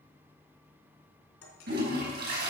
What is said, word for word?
(no speech)